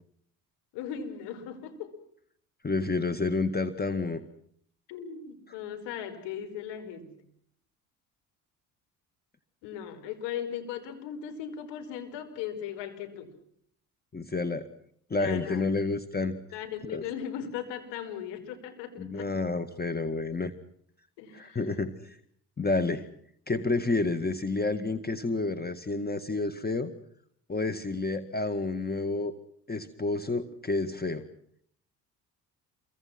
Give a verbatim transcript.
Uy, no. Prefiero ser un tartamudo. Vamos a ver qué dice la gente. No, el cuarenta y cuatro punto cinco por ciento piensa igual que tú. O sea, la, la gente no Claro, le gustan la gente no los... le gusta tartamudear. No, pero bueno. Dale. ¿Qué prefieres? ¿Decirle a alguien que su bebé recién nacido es feo o decirle a un nuevo esposo que es feo?